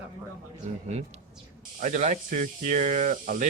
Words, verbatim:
Mm-hmm. I'd like to hear a little